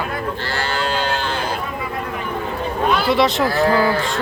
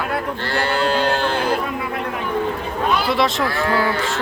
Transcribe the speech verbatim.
তো দর্শক